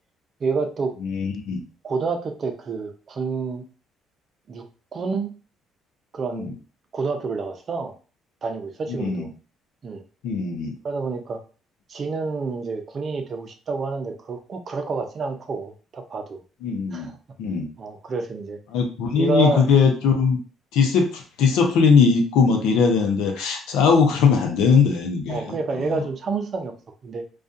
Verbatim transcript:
얘가 또 음, 고등학교 때 그 군, 육군 그런 음, 고등학교를 나왔어. 다니고 있어, 지금도. 음, 음. 음, 그러다 보니까 지는 이제 군인이 되고 싶다고 하는데 그 꼭 그럴 것 같진 않고, 딱 봐도. 음, 음. 어, 그래서 이제 아니, 본인이 네가 그게 좀 디스, 디서플린이 있고 막 이래야 되는데 싸우고 그러면 안 되는데 어, 그게. 그러니까 얘가 좀 어, 참을성이 없어. 근데